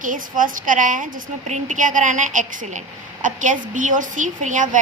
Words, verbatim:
Case first कराया है जिसमें प्रिंट क्या कराना है, एक्सीलेंट। अब केस बी और सी फिर यहाँ